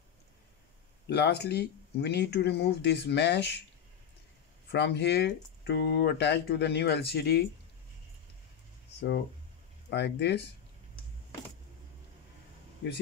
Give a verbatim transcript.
Lastly, we need to remove this mesh from here to attach to the new L C D. So like this.